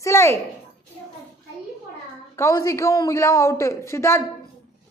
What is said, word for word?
சிலை கௌசிக்கும் முகிலாவும் அவுட்டு. சித்தார்த்